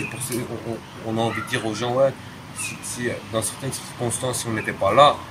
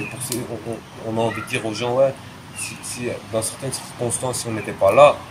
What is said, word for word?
On a envie de dire aux gens, ouais, si, si dans certaines circonstances, si on n'était pas là,